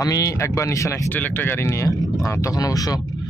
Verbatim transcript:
আমি একবার নিশান এক্সটেল একটা গাড়ি নিয়ে, তখন অবশ্য